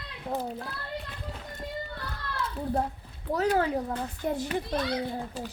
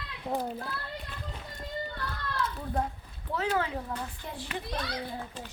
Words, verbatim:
Böyle. Burada oyun oynuyorlar. Askercilik oynuyorlar arkadaşlar.